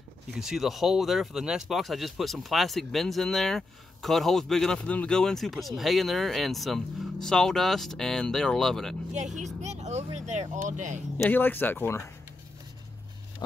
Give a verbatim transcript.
You can see the hole there for the nest box. I just put some plastic bins in there, cut holes big enough for them to go into, put some hay in there and some sawdust, and they are loving it. Yeah, he's been over there all day. Yeah, he likes that corner.